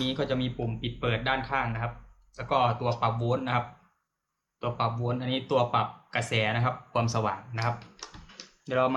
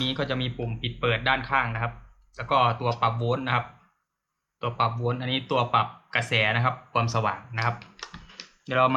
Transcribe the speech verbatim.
นี้ก็จะมีปุ่มปิดเปิดด้านข้างนะครับแล้วก็ตัวปรับโวลต์นะครับตัวปรับโวลต์อันนี้ตัวปรับกระแสนะครับความสว่างนะครับเดี๋ยวเรา